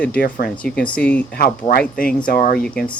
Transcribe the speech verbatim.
the difference. You can see how bright things are. You can